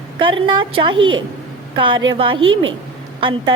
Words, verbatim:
करना चाहिए कार्यवाही में अंतर